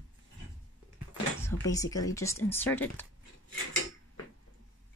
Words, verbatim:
So basically just insert it